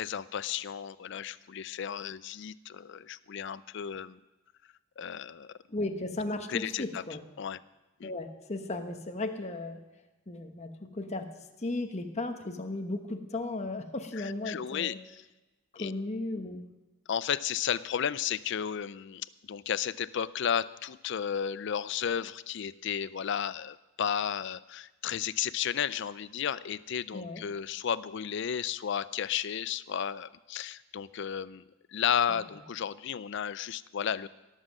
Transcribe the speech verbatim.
Très impatient, voilà, je voulais faire, heu, vite, heu, je voulais un peu, hem, heu, Oui, que ça marche sauter tout de les suite, étapes. quoi. Ouais. Mmh. Ouais, c'est ça, mais c'est vrai que le le bah, tout le côté artistique, les peintres, ils ont mis beaucoup de temps, heu, finalement à être, heu, Oui et connus ou en fait, c'est ça le problème, c'est que, hem, donc à cette époque-là, toutes, heu, leurs œuvres qui étaient, voilà, heu, pas, heu, très exceptionnelles, j'ai envie de dire, étaient donc, ouais, heu, soit brûlées, soit cachées, soit, hem donc hem, là, donc d'accord. aujourd'hui, on a juste, voilà, le